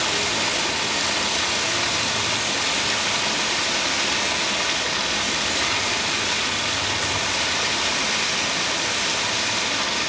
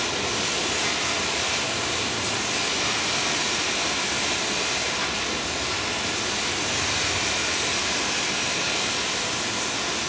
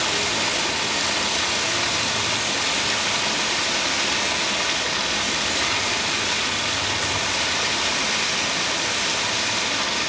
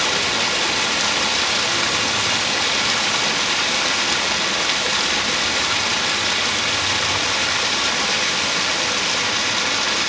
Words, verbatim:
(no speech)